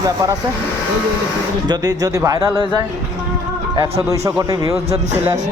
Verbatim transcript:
ব্যাপার আছে, যদি যদি ভাইরাল হয়ে যায় একশো দুইশো কোটি ভিউজ যদি চলে আসে